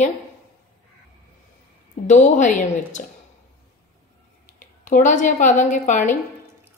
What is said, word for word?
दो हरियां मिर्चां, थोड़ा जिहा पा देंगे पानी